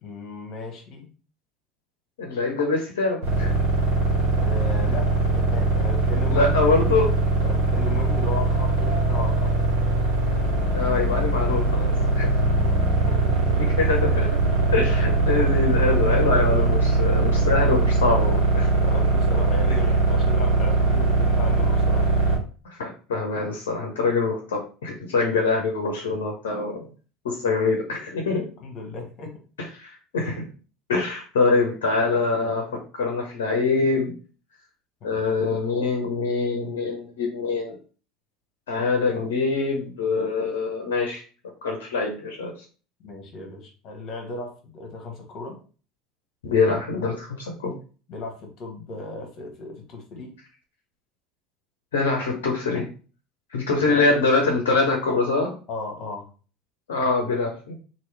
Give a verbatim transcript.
ماشي. اللعيب ده بيستاو. آه لا. لا برضه. الفيلم اللي هو اه يبقى عليه معلومة خلاص. كده لذيذ حلو حلو يعني مش مش سهل ومش صعب. بصراحة يعني عشان ما بعرف فاهم الصراحة انت راجل محترم شجع الاهلي وبرشلونة بتاع قصة جميلة. الحمد لله. طيب تعالى فكرنا في لعيب. آه مين مين مين نجيب مين؟ تعالى نجيب آه ماشي فكرت في لعيب يا شخص. ماشي يا باشا. هل اللاعب ده بيلعب في الدوريات الخمسة الكبرى؟ بيلعب في الدوري الخمسة الكبرى. بيلعب في التوب آه، في, في, في التوب ثلاثة. بيلعب في التوب ثلاثة في التوب ثلاثة اللي هي الدوريات الثلاثة الكبرى صح؟ اه اه اه بيلعب فيه.